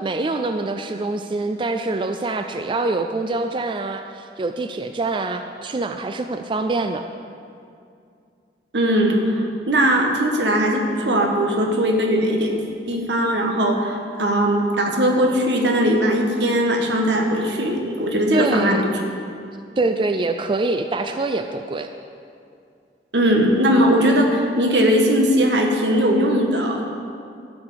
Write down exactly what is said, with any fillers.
没有那么的市中心，但是楼下只要有公交站啊，有地铁站啊，去哪儿还是很方便的。嗯，那听起来还是不错啊。比如说住一个远一点的地方，然后嗯打车过去，在那里玩一天，晚上再回去，我觉得这个方案不错。对对对，也可以，打车也不贵。嗯，那么我觉得你给的信息还挺有用的。